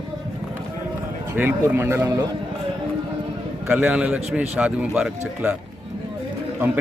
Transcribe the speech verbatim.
వేల్పూర్ మండలంలో కళ్యాణ లక్ష్మి షాదీ ముబారక్ చెక్ల